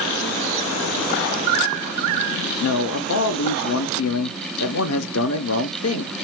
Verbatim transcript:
No, apologies, one feeling everyone has done a wrong thing.